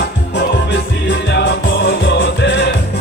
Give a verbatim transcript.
(no speech)